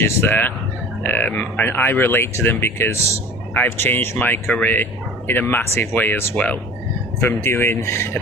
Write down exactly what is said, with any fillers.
is there, um, and I relate to them because I've changed my career in a massive way as well, from doing a